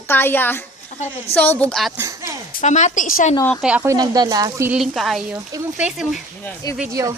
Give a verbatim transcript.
kaya. So, bugat. Kamati siya, no? Kaya ako'y nagdala. Feeling kaayo. Imong face, imong i-video.